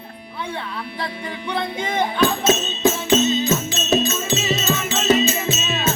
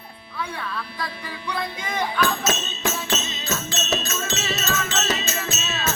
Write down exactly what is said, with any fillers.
அந்த திருக்குறங்கி